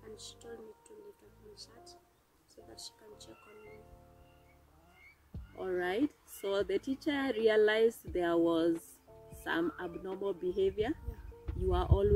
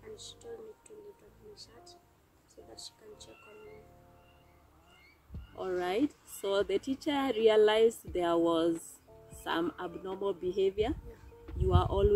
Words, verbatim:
and she told me to leave that shirt so that she can check on me. Alright, so the teacher realized there was some abnormal behavior. Yeah. You are always